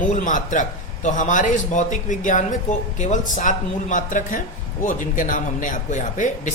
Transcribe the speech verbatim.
मूल मात्रक। तो हमारे इस भौतिक विज्ञान में केवल सात मूल मात्रक हैं, वो जिनके नाम हमने आपको यहाँ पे